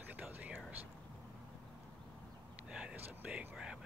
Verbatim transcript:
Look at those ears. That is a big rabbit.